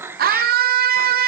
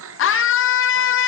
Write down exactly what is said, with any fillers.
(no speech)